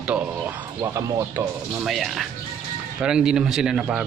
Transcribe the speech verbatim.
to Wakamoto mamaya. Parang hindi naman sila napagod.